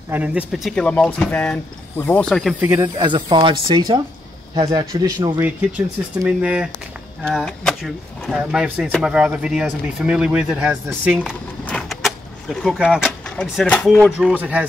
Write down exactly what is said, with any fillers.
And in this particular multivan, we've also configured it as a five-seater. Has our traditional rear kitchen system in there, uh, which you uh, may have seen some of our other videos and be familiar with. It has the sink, the cooker. Instead of four drawers, it has